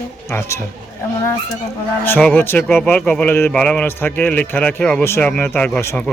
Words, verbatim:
আচ্ছা, সব হচ্ছে কপাল। কপালে যদি ভালো মানুষ থাকে লেখা রাখে, অবশ্যই আপনার তার ঘর সংসার